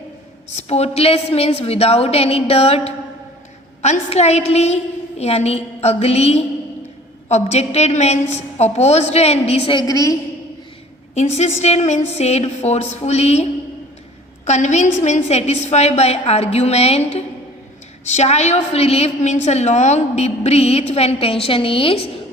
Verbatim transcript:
spotless means without any dirt, अनस्लाइटली यानी अगली, objected means opposed and disagree, insisted means said forcefully, convince means satisfy by argument, sigh of relief means a long deep breath when tension is